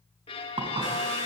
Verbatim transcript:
(no speech)